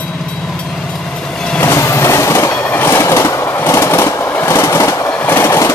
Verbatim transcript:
(no speech)